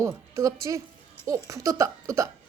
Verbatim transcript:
오, 뜨겁지? 오, 푹 떴다 떴다.